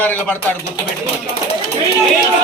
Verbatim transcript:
పడతాడు, గుర్తుపెట్టుకోండి.